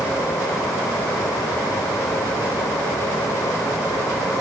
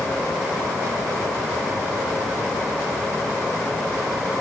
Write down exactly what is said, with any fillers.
(no speech)